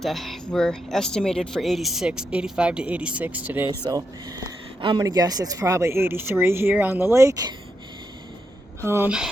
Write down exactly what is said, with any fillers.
We're estimated for eighty-six, eighty-five to eighty-six today, so I'm gonna guess it's probably eighty-three here on the lake. Um,